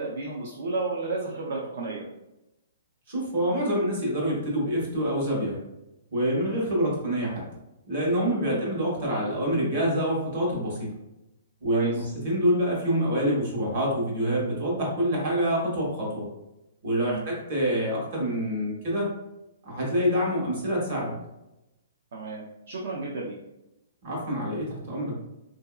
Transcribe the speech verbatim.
بيهم بسهولة والّا لازم خبرة تقنية؟ شوف هو معظم الناس يقدروا يبتدوا بإفتو أو زاوية ومن غير خبرة تقنية حتى، لأن هم بيعتمدوا أكتر على الأوامر الجاهزة والخطوات البسيطة، كويس. والمنصتين دول بقى فيهم قوالب وشروحات وفيديوهات بتوضح كل حاجة خطوة بخطوة، ولو احتجت أكتر من كده هتلاقي دعم وأمثلة تساعدك. تمام، شكرًا جدًا ليك. عفوا على إيه، تحت أمرك.